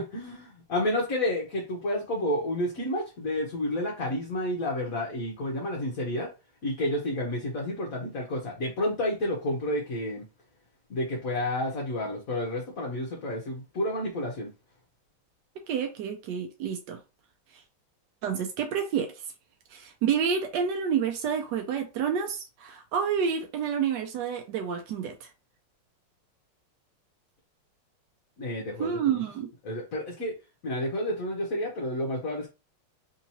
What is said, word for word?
A menos que, le- que tú puedas como un skill match de subirle la carisma y la verdad, y ¿cómo se llama? La sinceridad, y que ellos te digan, me siento así por tal y tal cosa. De pronto ahí te lo compro de que, de que puedas ayudarlos, pero el resto para mí eso me parece pura manipulación. Ok, ok, ok, listo. Entonces, ¿qué prefieres? ¿Vivir en el universo de Juego de Tronos o vivir en el universo de The Walking Dead? Eh, de Juegos de Tronos. Hmm, Eh, Pero es que, mira, de Juegos de Tronos yo sería, pero lo más probable es